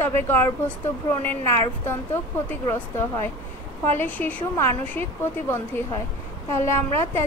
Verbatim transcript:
তবে গর্ভস্থ ভ্রূণের নার্ভতন্ত্র ক্ষতিগ্রস্ত হয়, ফলে শিশু মানসিক প্রতিবন্ধী হয়। তাহলে আমরা